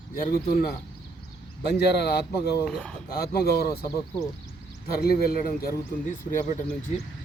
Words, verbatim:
జరుగుతున్న బంజారాల ఆత్మగౌరవ ఆత్మగౌరవ సభకు తరలి వెళ్ళడం జరుగుతుంది సూర్యాపేట నుంచి.